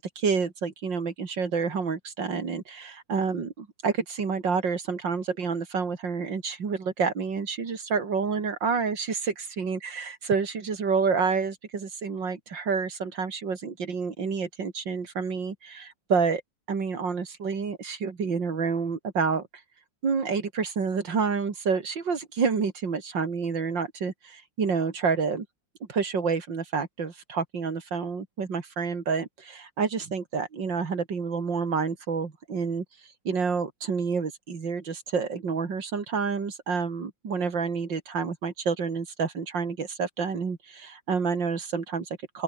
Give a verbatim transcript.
the kids, like, you know, making sure their homework's done, and, um, I could see my daughter sometimes I'd be on the phone with her, and she would look at me, and she'd just start rolling her eyes. She's sixteen, so she'd just roll her eyes because it seemed like to her sometimes she wasn't getting any attention from me, but, I mean, honestly, she would be in her room about, mm, eighty percent of the time, so she wasn't giving me too much time either, not to, you know, try to push away from the fact of talking on the phone with my friend, but I just think that, you know, I had to be a little more mindful and, you know, to me, it was easier just to ignore her sometimes, um, whenever I needed time with my children and stuff and trying to get stuff done, and, um, I noticed sometimes I could call